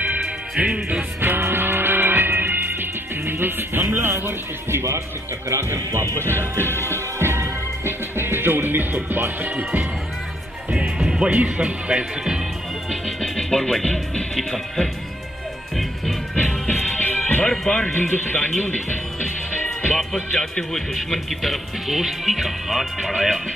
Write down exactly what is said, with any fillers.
हमलावर इस दीवार से टकराकर वापस जाते थे जो उन्नीस सौ बासठ में हुआ, वही सन पैंसठ और वही इकहत्तर। हर बार हिंदुस्तानियों ने वापस जाते हुए दुश्मन की तरफ दोस्ती का हाथ बढ़ाया।